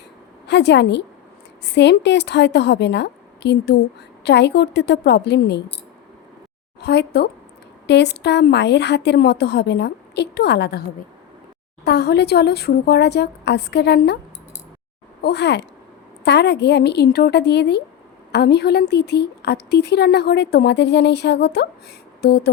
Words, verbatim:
হ্যাঁ জানি same test হয়তো হবে না, কিন্তু ট্রাই করতে তো প্রবলেম নেই। হয়তো টেস্টটা মায়ের হাতের মতো হবে না, একটু আলাদা হবে। তাহলে চলো শুরু করা যাক আজকের রান্না। ও হ্যাঁ, তার আগে আমি ইন্ট্রোটা দিয়ে দিই। আমি হলাম তিথি, আর তিথি রান্নাঘরে তোমাদের জানাই স্বাগত। তো